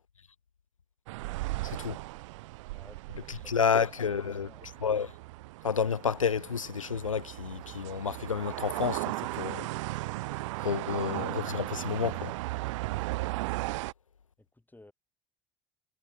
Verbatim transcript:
C'est tout. Le clic-clac, euh, tu vois, faire dormir par terre et tout, c'est des choses voilà, qui, qui ont marqué quand même notre enfance. Donc c'est pour, pour, pour, pour se rappeler ces moments, quoi. Écoute, euh,